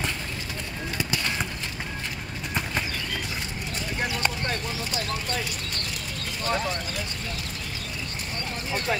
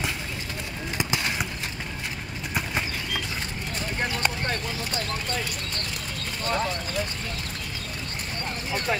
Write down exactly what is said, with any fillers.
Again, one more time, one more time, outside. Outside.